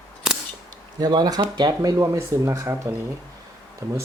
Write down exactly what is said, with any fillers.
เรียบร้อยนะครับแก๊สไม่รั่วไม่ซึมนะครับตัวนี้